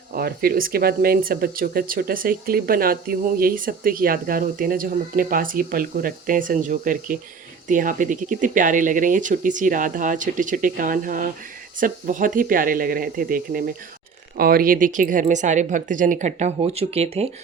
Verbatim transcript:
और फिर उसके बाद मैं इन सब बच्चों का छोटा सा एक क्लिप बनाती हूँ। यही सब तो एक यादगार होते हैं ना, जो हम अपने पास ये पल को रखते हैं संजो करके। तो यहाँ पे देखिए कितने प्यारे लग रहे हैं, ये छोटी सी राधा, छोटे छोटे कान्हा, सब बहुत ही प्यारे लग रहे थे देखने में। और ये देखिए घर में सारे भक्तजन इकट्ठा हो चुके थे